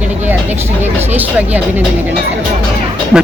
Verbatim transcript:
ಅಧ್ಯಕ್ಷರಿಗೆ ವಿಶೇಷವಾಗಿ ಅಭಿನಂದನೆಗಳನ್ನು ಸಲ್ಲಿಸುತ್ತೇನೆ.